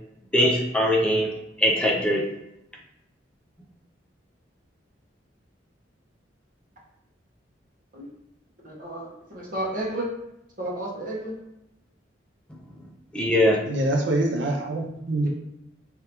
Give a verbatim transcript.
Bench, Armahim, and Cut Drake. Can I start Ekeler? Start Austin Ekeler? Yeah. Yeah, that's what he's. I, I